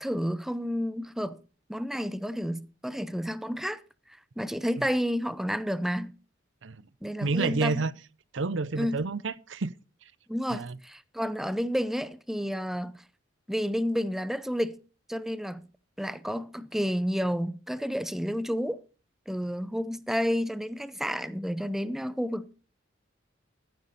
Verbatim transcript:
thử không hợp món này thì có thể có thể thử sang món khác, mà chị thấy Tây họ còn ăn được mà, À, nên là cứ miễn là yên tâm. dê thôi, thử không được thì mình Ừ, thử món khác. đúng rồi. À, Còn ở Ninh Bình ấy thì ờ, vì Ninh Bình là đất du lịch cho nên là lại có cực kỳ nhiều các cái địa chỉ lưu trú, từ homestay cho đến khách sạn rồi cho đến ờ, khu vực